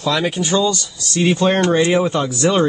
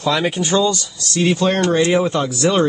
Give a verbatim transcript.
Climate controls, C D player and radio with auxiliary.